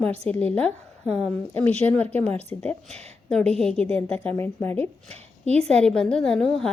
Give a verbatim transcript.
ಮಾಡಿಸಿರಲಿಲ್ಲ, mission ವರ್ಕೇ ಮಾಡಿಸಿದ್ದೆ. ನೋಡಿ ಹೇಗಿದೆ ಅಂತ ಕಮೆಂಟ್ ಮಾಡಿ. ಈ ಸ್ಯಾರಿ ಬಂದು ನಾನು